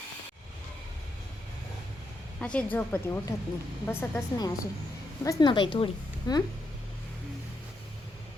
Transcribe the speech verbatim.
अशी झोपती, उठत नाही, बसतच नाही अशी. बस ना बाई थोडी. हं